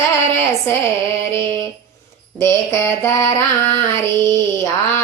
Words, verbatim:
तरसे रे देख दरारी आ